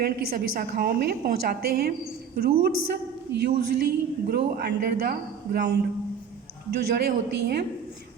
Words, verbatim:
पेड़ की सभी शाखाओं में पहुंचाते हैं। Roots usually grow under the ground, जो जड़ें होती हैं